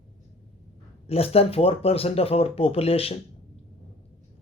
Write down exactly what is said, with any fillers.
less than four percent of our population.